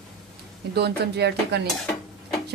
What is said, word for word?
दोन चमचे या ठिकाणी